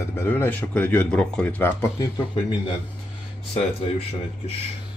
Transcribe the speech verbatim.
belőle, és akkor egy öt brokkolit rápattintok, hogy minden szeletre jusson egy kis